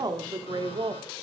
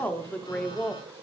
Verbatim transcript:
of the gray wolf.